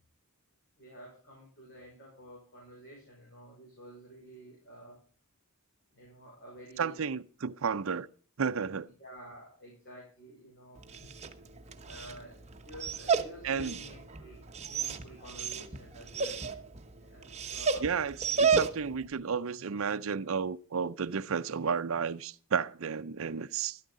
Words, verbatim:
we have come to the end of our conversation. You know, this was really, uh, you know, a very, Something to ponder. yeah, exactly. You know, uh, it was it was really And meaningful, meaningful conversation as well. Yeah. So yeah, it's it's something we could always imagine of of the difference of our lives back then, and it's